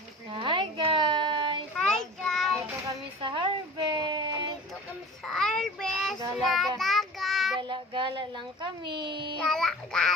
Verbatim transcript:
Hi guys! Hi guys! Dito kami sa harvest. Dito kami sa harvest. Gala-gala lang kami. Gala-gala.